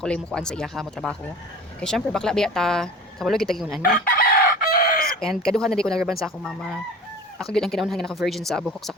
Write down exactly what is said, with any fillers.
kulay mo kuan sa iya ha mo trabaho. Kay syempre bakla biya ta kabalo gid tagigunan niya. And kaduha na di ko nagreban sa akong mama. Ako gid ang kinahanglan nga naka virgin sa buhok sa